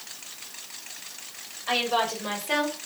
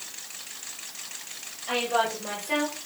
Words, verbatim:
I invited myself